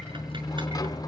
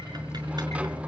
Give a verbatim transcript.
(no speech)